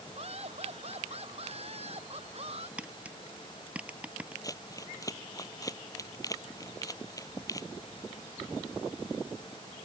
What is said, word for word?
(no speech)